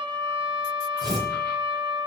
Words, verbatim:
(no speech)